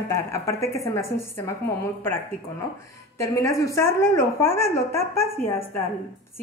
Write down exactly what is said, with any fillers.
Aparte que se me hace un sistema como muy práctico, ¿no? Terminas de usarlo, lo enjuagas, lo tapas y hasta el